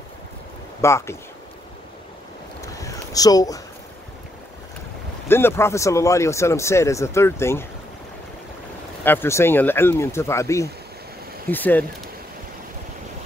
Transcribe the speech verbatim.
baqi. So then the Prophet sallallahu alaihi wasallam said as a third thing, after saying al-ilm yantafa bih, he said,